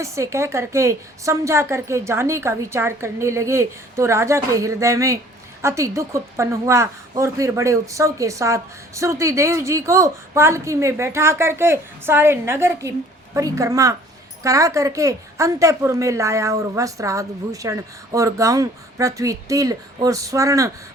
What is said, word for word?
से कह करके समझा करके जाने का विचार करने लगे तो राजा के हृदय में अति दुख उत्पन्न हुआ और फिर बड़े उत्सव के साथ श्रुति देव जी को पालकी में बैठा करके सारे नगर की परिक्रमा करा करके अंतःपुर में लाया और वस्त्र आभूषण और गांव पृथ्वी तिल और स्वर्ण